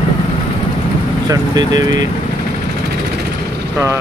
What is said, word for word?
चंडी देवी का